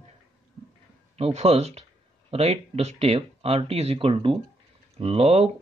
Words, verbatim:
Now first write the step R T is equal to log